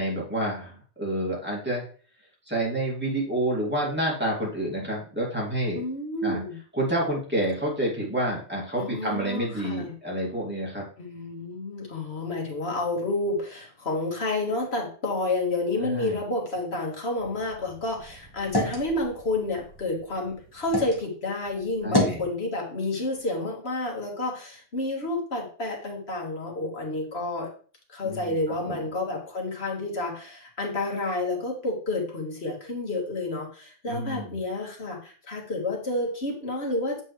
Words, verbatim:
ในแบบว่าเอ่ออาจจะใส่ในวิดีโอหรือว่าหน้าตาคนอื่นนะครับแล้วทำให้อือ่ามคนเฒ่าคนแก่เข้าใจผิดว่าอ่าเขาอ๋อไปทำอะไรไม่ดีค่ะอะไรพวกนี้นะครับอืมอ๋อหมายถึงว่าเอารูปของใครเนาะตัดต่ออย่างเดี๋ยวนี้มันมีระอาบบต่างๆเข้ามามากแล้วก็อาจจะทำให้บางคนเนี่ยเกิดความเข้าใจผิดได้ยิ่งบางคนใช่ที่แบบมีชื่อเสียงมากๆแล้วก็มีรูปตัดแปะต่างๆเนาะโอ้อันนี้ก็เข้าใจอืมเลยว่ามันครับผมก็แบบค่อนข้างที่จะอันตรายแล้วก็ปกเกิดผลเสียขึ้นเยอะเลยเนาะ แล้วแบอืมบเนี้ยค่ะ ถ้าเกิดว่าเจอคลิปเนาะหรือว่า